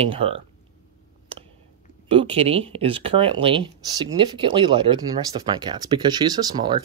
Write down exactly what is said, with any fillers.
her. Boo Kitty is currently significantly lighter than the rest of my cats because she's a smaller